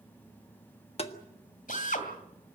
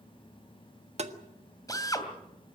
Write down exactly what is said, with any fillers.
(no speech)